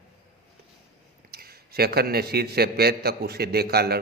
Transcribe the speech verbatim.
शेखर ने सिर से पैर तक उसे देखा।